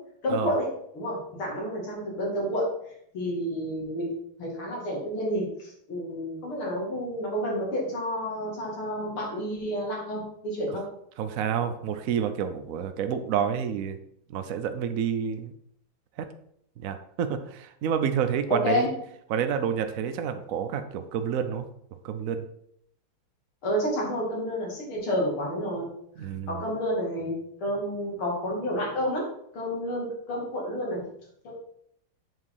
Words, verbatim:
Cơm cuộn ờ ấy, đúng không? Giảm năm mươi phần trăm thực đơn cơm cuộn thì mình thấy khá là rẻ. Tuy nhiên thì ừm, không biết là nó nó có gần có tiện cho cho cho bạn đi lại không, di chuyển không? Không sao, một khi mà kiểu ờ, cái bụng đói thì nó sẽ dẫn mình đi hết nha. Nhưng mà bình thường thấy quán đấy Ok. quán đấy là đồ Nhật, thế đấy chắc là có cả kiểu cơm lươn đúng không, kiểu cơm lươn. Ờ, chắc chắn rồi, cơm lươn là signature của quán rồi. Có Ừm, cơm lươn này, cơm có có nhiều loại cơm lắm, cơm lươn, cơm cuộn lươn này,